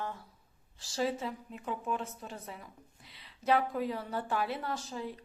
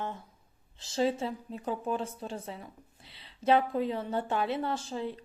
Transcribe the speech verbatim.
вшити мікропористу резину. Дякую Наталі, нашій